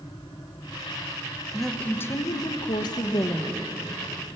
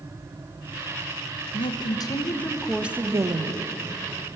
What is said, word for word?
You have continued your course of villainy.